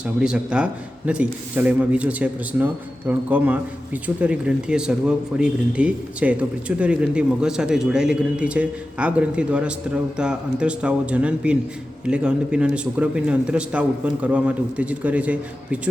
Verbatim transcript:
સાંભળી શકતા નથી. ચાલો એમાં બીજો છે પ્રશ્ન ત્રણ કમાં પિચ્યુટરી ગ્રંથિ એ સર્વોપરી ગ્રંથિ છે. તો પિચ્યુટરી ગ્રંથિ મગજ સાથે જોડાયેલી ગ્રંથિ છે. આ ગ્રંથિ દ્વારા સ્ત્રવતા અંતરસ્ત્રાવો જનનપિંડ એટલે કે અંડપિંડ અને શુક્રપિંડને અંતરસ્ત્રાવ ઉત્પન્ન કરવા માટે ઉત્તેજિત કરે છે. પિચ્યુ